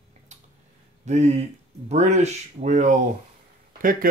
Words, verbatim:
The British will pick